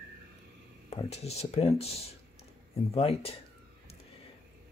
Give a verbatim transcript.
Participants, invite.